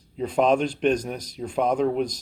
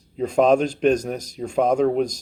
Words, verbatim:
your father's business. Your father was